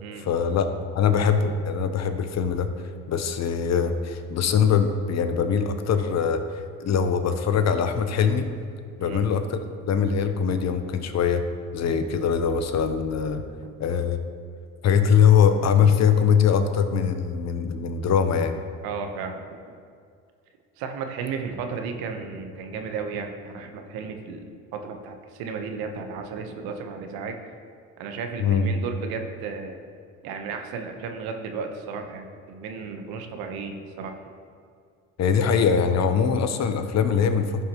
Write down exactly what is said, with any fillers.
فلا انا بحبه، يعني انا بحب الفيلم ده. بس بس انا ب- يعني بميل اكتر، آه، لو بتفرج على احمد حلمي بميل له اكتر الافلام اللي هي الكوميديا، ممكن شويه زي كده رضا مثلا. آه، آه، حاجات اللي هو عمل فيها كوميديا اكتر من من من دراما يعني. اه فعلا. بس احمد حلمي في الفتره دي كان كان جامد قوي يعني يعني احمد حلمي في الفتره بتاعت السينما دي اللي هي بتاعت عسل اسود واسف على الازعاج. انا شايف الفيلمين مم. دول بجد، آه، يعني من احسن الافلام لغايه دلوقتي الصراحه، يعني فيلمين ما كانوش طبيعيين الصراحه. هي دي حقيقه، يعني عموما اصلا الافلام اللي هي من